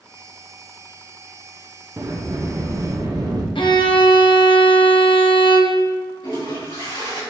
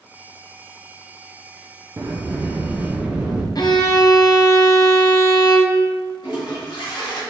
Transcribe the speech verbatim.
(no speech)